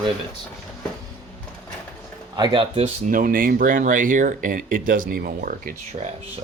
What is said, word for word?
rivets. I got this no name brand right here, and it doesn't even work. It's trash. So